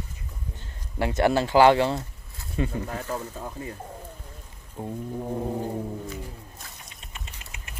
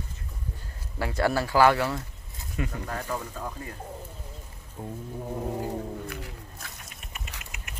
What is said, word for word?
đằng chắn đằng cloud cho đằng to bên to cái này.